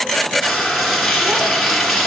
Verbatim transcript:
(no speech)